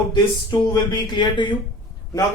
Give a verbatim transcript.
This too will be clear to you.